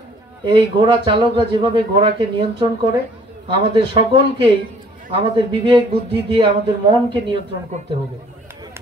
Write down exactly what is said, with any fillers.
এই ঘোড়া চালকরা যেভাবে ঘোড়াকে নিয়ন্ত্রণ করে, আমাদের সকলকেই আমাদের বিবেক বুদ্ধি দিয়ে আমাদের মনকে নিয়ন্ত্রণ করতে হবে।